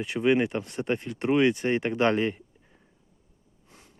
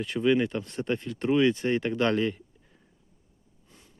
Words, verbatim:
речовини, там все те фільтрується і так далі.